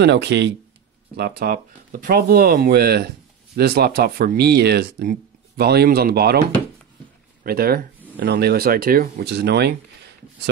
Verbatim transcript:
an okay laptop. The problem with this laptop for me is the volume's on the bottom, right there, and on the other side too, which is annoying. So